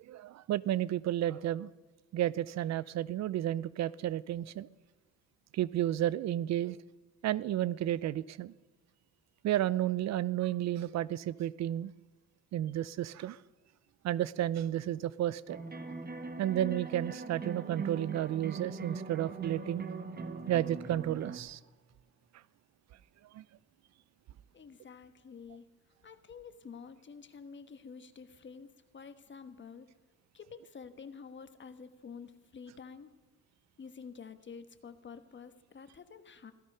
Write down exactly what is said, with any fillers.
But many people let them gadgets and apps that you know designed to capture attention, keep user engaged, and even create addiction. We are unknowingly, unknowingly you know, participating in this system. Understanding this is the first step, and then we can start you know controlling our users instead of letting gadget control us. Exactly. I think a small change can make a huge difference. For example, keeping certain hours as a phone free time, using gadgets for purpose rather than ha-